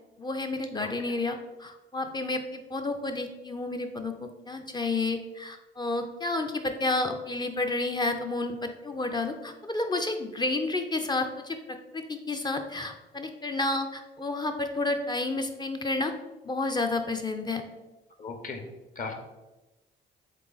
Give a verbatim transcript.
वो है मेरा गार्डन एरिया। वहाँ पे मैं अपने पौधों को देखती हूँ, मेरे पौधों को क्या चाहिए, अ, क्या उनकी पत्तियाँ पीली पड़ रही हैं तो मैं उन पत्तियों को हटा दूँ। तो मतलब मुझे ग्रीनरी के साथ, मुझे प्रकृति के साथ कनेक्ट करना, वहाँ पर थोड़ा टाइम स्पेंड करना बहुत ज़्यादा पसंद है। ओके, काफ़ी